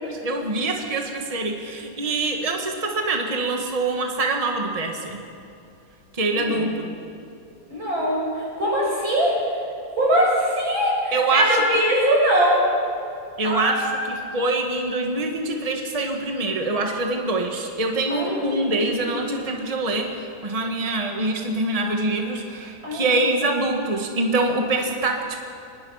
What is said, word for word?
Eu vi essas crianças crescerem. E eu não sei se você tá sabendo que ele lançou uma saga nova do Percy. Que é ele adulto. Não. Como assim? Como assim? Eu acho eu não vi isso, não. Eu acho que foi em dois mil e vinte e três que saiu o primeiro. Eu acho que já tem dois. Eu tenho um, um deles, eu não tive tempo de ler, mas na minha lista interminável de livros, que é eles adultos. Então o Percy tá, tipo,